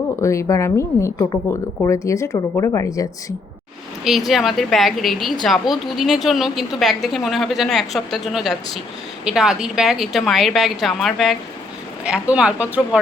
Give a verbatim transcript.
এইবার আমি টোটো করে দিয়েছে, টোটো করে বাড়ি যাচ্ছি। এই যে আমাদের ব্যাগ রেডি, যাব দুদিনের জন্য, কিন্তু ব্যাগ দেখে মনে হবে যেন এক সপ্তাহের জন্য যাচ্ছি। এটা আদির ব্যাগ, এটা মায়ের ব্যাগ, এটা আমার ব্যাগ, এত মালপত্র ভরা।